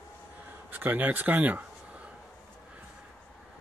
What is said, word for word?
Skaņāk, skaņā.